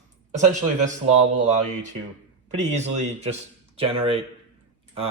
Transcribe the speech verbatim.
Essentially, this law will allow you to pretty easily just generate